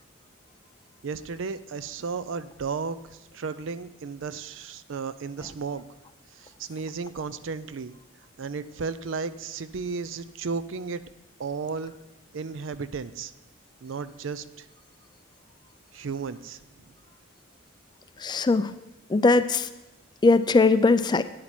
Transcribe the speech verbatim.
Yesterday, I saw a dog struggling in the s- uh, in the smog, sneezing constantly, and it felt like city is choking it all inhabitants, not just humans. So that's a terrible sight.